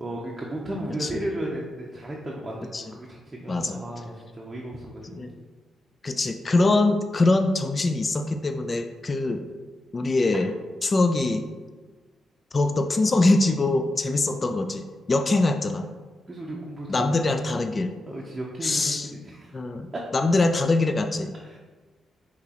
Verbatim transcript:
어 그러니까 못하면 우리가 그치. 때려줘야 되는데 잘했다고 만들고 그치. 그 자체가 맞아. 아 진짜 어이가 없어가지고. 이제 그치. 그런 그런 정신이 있었기 때문에 그 우리의 추억이 더욱더 풍성해지고 재밌었던 거지. 역행했잖아. 그래서 우리 공부를 더 열심히 남들이랑 했지. 다른 길. 아 그치 역행을 했지. 응. 남들이랑 다른 길을 갔지.